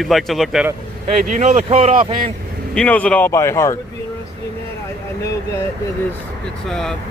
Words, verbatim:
You'd like to look that up. Hey, do you know the code offhand? He knows it all by heart. I would be interested in that. I, I know that it is, it's uh